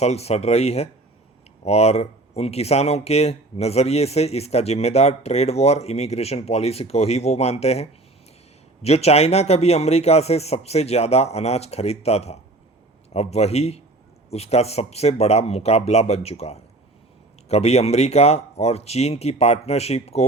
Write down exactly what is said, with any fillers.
तल सड़ रही है और उन किसानों के नज़रिए से इसका जिम्मेदार ट्रेड वॉर, इमिग्रेशन पॉलिसी को ही वो मानते हैं। जो चाइना कभी अमेरिका से सबसे ज़्यादा अनाज खरीदता था, अब वही उसका सबसे बड़ा मुकाबला बन चुका है। कभी अमेरिका और चीन की पार्टनरशिप को